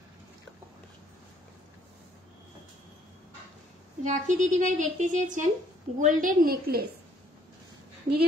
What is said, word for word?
রাখি দিদিভাই দেখতে চেয়েছেন গোল্ডের নেকলেস।